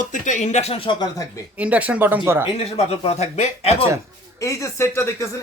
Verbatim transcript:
প্রত্যেকটা ইন্ডাকশন সহকারে থাকবে, ইন্ডাকশন বটম করা, ইন্ডাকশন বটম করা থাকবে। এবং এই যে সেটটা দেখতেছেন